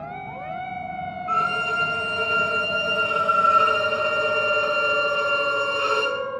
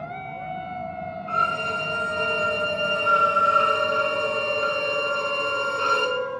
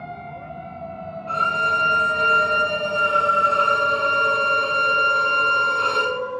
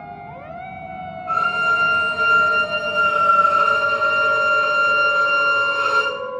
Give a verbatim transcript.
(no speech)